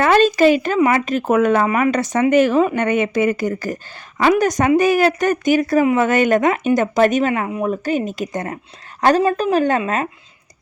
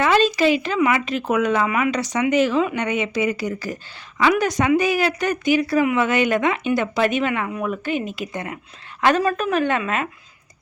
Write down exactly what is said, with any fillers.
தாலிக்கயிற்றை மாற்றிக்கொள்ளலாமான்ற சந்தேகம் நிறைய பேருக்கு இருக்குது. அந்த சந்தேகத்தை தீர்க்கிற வகையில் தான் இந்த பதிவை நான் உங்களுக்கு இன்றைக்கி தரேன். அது மட்டும் இல்லாமல்